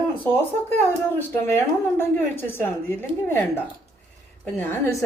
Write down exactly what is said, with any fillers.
സോസൊക്കെ അവരവർ ഇഷ്ടം, വേണമെന്നുണ്ടെങ്കിൽ ഒഴിച്ചാൽ മതി, ഇല്ലെങ്കിൽ വേണ്ട. അപ്പം ഞാനൊരു